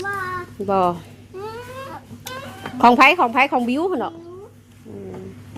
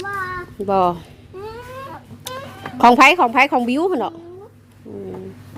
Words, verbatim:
บ่ของไผของไผของบิวพุ่นเนาะ